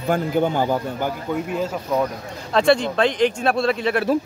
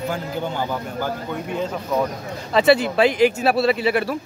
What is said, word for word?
One उनके पास माँ बाप हैं, बाकी कोई भी है सब फ्रॉड है। अच्छा जी भाई, एक चीज़ आपको ज़रा क्लियर कर दूँ,